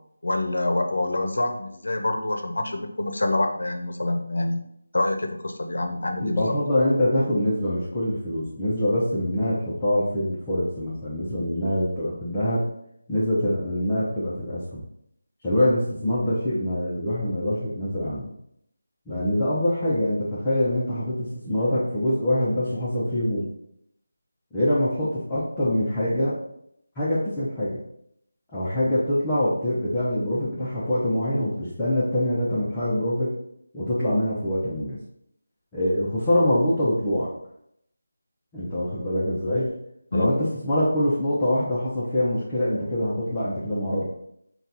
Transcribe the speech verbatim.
ولا ولا وزعهم ازاي برضو عشان ما حدش البيت كله في سله واحده يعني مثلا يعني رايك ايه في القصه دي اعمل اعمل ايه بالظبط؟ بفضل ان انت تاخد نسبة مش كل الفلوس، نسبة بس منها تحطها في الفوركس مثلا، نسبة منها بتبقى في الذهب، نسبة منها بتبقى في الأسهم، عشان الوعي الاستثمار ده شيء ما الواحد ما يقدرش يتنازل عنه، لأن ده أفضل حاجة. أنت تخيل إن أنت حطيت استثماراتك في جزء واحد بس وحصل فيه هبوط، غير لما تحط في أكتر من حاجة، حاجة بتسند حاجة، أو حاجة بتطلع وبتعمل البروفيت بتاعها في وقت معين وبتستنى التانية لغاية ما تحقق البروفيت وتطلع منها في الوقت المناسب. آه، الخسارة مربوطة بطلوعك، انت واخد بالك ازاي؟ فلو انت استثمارك كله في نقطة واحدة وحصل فيها مشكلة، انت كده هتطلع، انت كده معرض